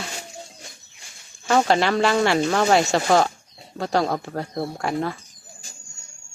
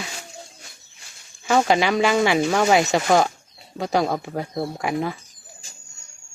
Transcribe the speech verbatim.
เฮากับน้ำลังนั่นมาไว้เฉพาะบ่ต้องเอาไปผสมกันเนาะ